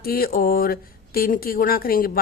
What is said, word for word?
की और तीन की गुणा करेंगे